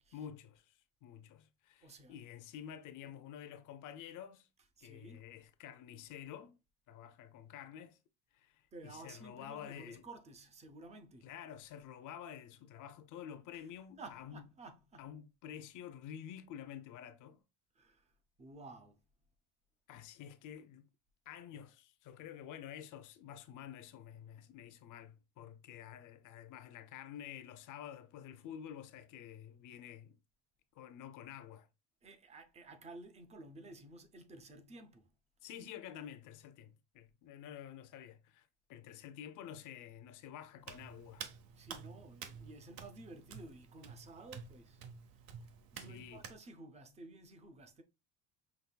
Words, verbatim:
muchos, muchos. O sea, Y encima teníamos uno de los compañeros que sí, es carnicero, trabaja con carnes, te y daba se siempre los robaba mejores de, cortes, seguramente. claro, se robaba de su trabajo todo lo premium a un, a un precio ridículamente barato. Wow. Así es que años, yo creo que bueno, eso s- va sumando, eso me, me- me hizo mal, porque a- además de la carne, los sábados después del fútbol, vos sabés que viene con- no con agua. Eh, a- eh, acá en Colombia le decimos el tercer tiempo. Sí, sí, acá también, tercer tiempo. Eh, No, no, no sabía. El tercer tiempo no se, no se baja con agua. Si no, y es el más divertido. Y con asado, pues, no Sí, importa si jugaste bien, si jugaste